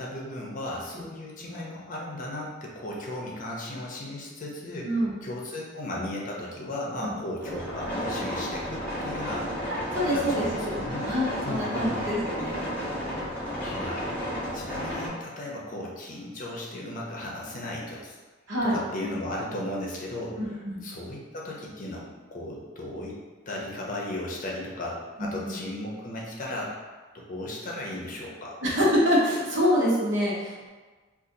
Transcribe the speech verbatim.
部分は、そういう違いもあるんだなってこう興味関心を示しつつ、うん。共通項が見えた時は、まあ、こう共感を示していくっていうようなそうですそうです。形ですよね。はい、そんな感じですね。はい。ちなみに、例えばこう緊張してうまく話せない時とはい。かっていうのもあると思うんですけど、うんうん。そういった時っていうのは、こうどういったリカバリーをしたりとか、あとうんうん。沈黙が来たらどうしたらいいんでしょうか？そうですね。